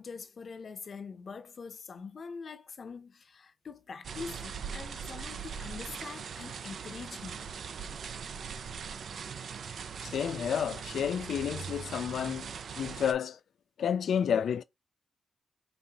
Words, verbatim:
just for a lesson, but for someone like some to practice it and someone to understand and encourage me. Same here. Sharing feelings with someone we trust can change everything.